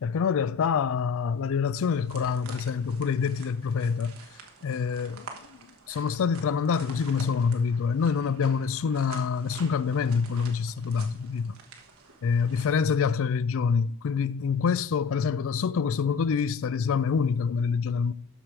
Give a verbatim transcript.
Perché no, in realtà la rivelazione del Corano, per esempio, oppure i detti del profeta, eh, sono stati tramandati così come sono, capito? E noi non abbiamo nessuna, nessun cambiamento in quello che ci è stato dato, capito? Eh, a differenza di altre religioni. Quindi in questo, per esempio, da sotto questo punto di vista, l'Islam è unica come religione al mondo.